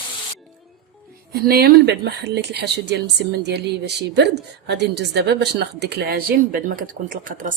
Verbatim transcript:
هنايا من بعد ما حليت الحشو ديال المسمن ديالي باش يبرد غادي ندوز دابا باش ناخذ ديك العجين بعد ما كتكون تلقات راسها